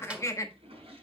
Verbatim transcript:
(no speech)